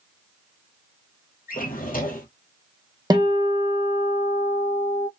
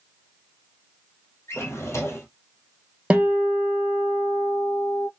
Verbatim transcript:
(no speech)